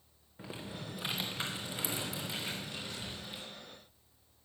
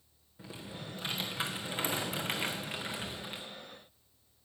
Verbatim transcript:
(no speech)